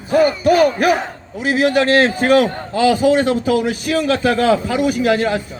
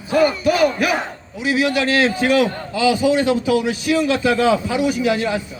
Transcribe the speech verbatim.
서동혁 우리 위원장님 지금 어, 서울에서부터 오늘 시흥 갔다가 바로 오신 게 아니라